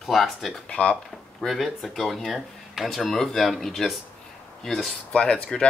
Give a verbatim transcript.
plastic pop rivets that go in here. And to remove them, you just use a flathead screwdriver.